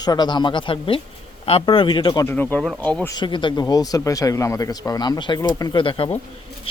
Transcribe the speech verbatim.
ছটা ধামাকা থাকবে, আপনারা ভিডিওটা কন্টিনিউ করবেন। অবশ্যই কিন্তু একদম হোলসেল প্রাইস শাড়িগুলো আমাদের কাছে পাবেন। আমরা শাড়িগুলো ওপেন করে দেখাবো,